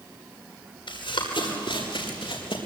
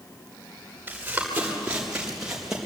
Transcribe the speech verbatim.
(no speech)